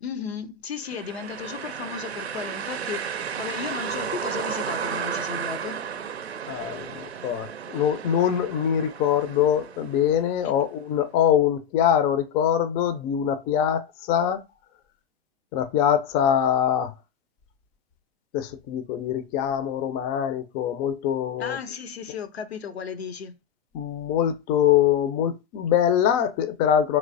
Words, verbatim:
Mh-mh. Sì, sì, è diventato super famoso per quello. Infatti, vabbè, io non so, tu cosa hai visitato quando ci sei andato? Guarda, no- non mi ricordo bene, ho un, ho un chiaro ricordo di una piazza, una piazza, adesso ti dico, di richiamo romanico, molto, Ah, sì, sì, sì, ho capito quale dici. molto, molto bella, per- peraltro